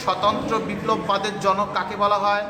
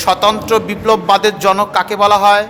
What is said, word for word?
স্বতন্ত্র বিপ্লববাদের জনক কাকে বলা হয়?